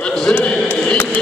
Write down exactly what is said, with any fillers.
Representing